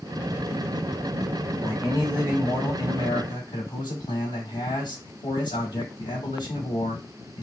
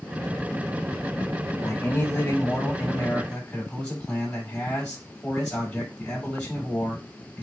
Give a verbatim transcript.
Like any living mortal in America, could oppose a plan that has for its object the abolition of war,